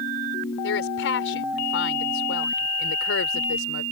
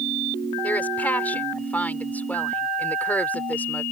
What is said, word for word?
There is passion refined and swelling in the curves of this motion.